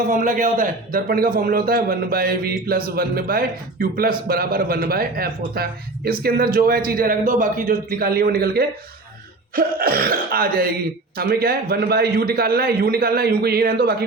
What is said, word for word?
Formula क्या होता है, दर्पण का फॉर्मूला होता है one by we plus one by you plus बराबर वन बाय एफ होता है। इसके अंदर जो है चीजें रख दो, बाकी जो निकालनी है वो निकल के आ जाएगी। हमें क्या है वन बाय यू निकालना है, यू निकालना है, यू को यही रहने दो, बाकी